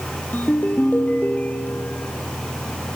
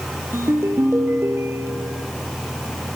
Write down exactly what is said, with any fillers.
(no speech)